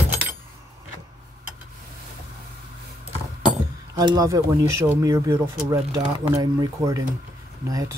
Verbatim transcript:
I love it when you show me your beautiful red dot when I'm recording, and I had to